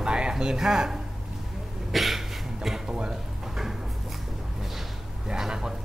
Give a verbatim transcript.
ไหนอ่ะหมื่นห้าจะหมดตัวแล้วเดี๋ยวอนาคต